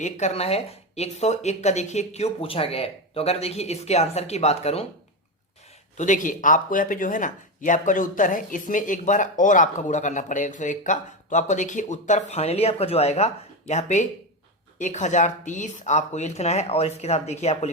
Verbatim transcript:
एक करना है। एक सौ एक का देखिए क्यों पूछा गया है, तो अगर देखिए इसके आंसर की बात करूं तो देखिए आपको यहाँ पे जो है ना, ये आपका जो उत्तर है इसमें एक बार और आपका गुणा करना पड़ेगा एक सौ एक का। तो आपको देखिए उत्तर फाइनली आपका जो आएगा यहाँ पे एक हजार तीस आपको ये लिखना है, और इसके साथ देखिए आपको